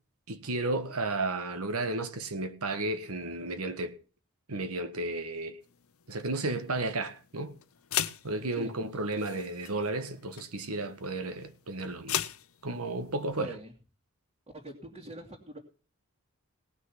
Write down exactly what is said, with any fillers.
y quiero ah, lograr además que se me pague en- mediante, mediante, o sea, que no se me pague acá, ¿no? Porque aquí hay un, Sí, un problema de, de dólares, entonces quisiera poder eh, tenerlo como un poco ok. afuera. Ok, tú quisieras facturar.